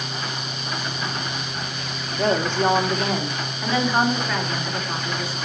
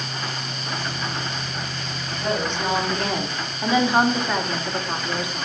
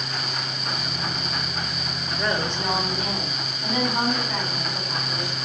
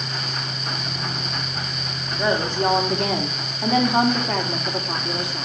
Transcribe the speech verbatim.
Those yawned again, and then hummed a fragment of a popular song.